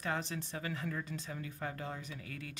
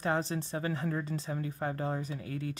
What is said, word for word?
thousand seven hundred seventy-five dollars and eighty-two